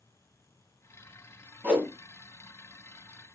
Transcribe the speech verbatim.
(no speech)